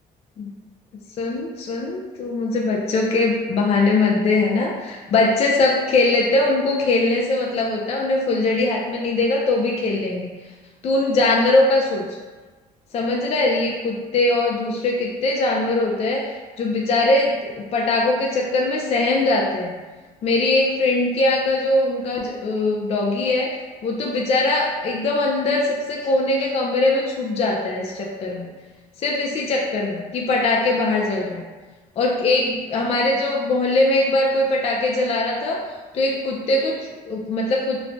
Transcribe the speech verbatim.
सुन सुन, तू मुझे बच्चों के बहाने मत दे, है ना। बच्चे सब खेल लेते हैं, उनको खेलने से मतलब होता है, उन्हें फुलझड़ी हाथ में नहीं देगा तो भी खेल लेंगे। तू उन जानवरों का सोच। समझ रहा है, ये कुत्ते और दूसरे कितने जानवर होते हैं जो बेचारे पटाखों के चक्कर में सहम जाते हैं। मेरी एक फ्रेंड के यहाँ का जो उनका डॉगी है, वो तो बेचारा एकदम अंदर सबसे कोने के कमरे में छुप जाता है इस चक्कर में, सिर्फ इसी चक्कर में कि पटाखे बाहर जल रहे हैं। और एक हमारे जो मोहल्ले में एक बार कोई पटाखे जला रहा था, तो एक कुत्ते को, मतलब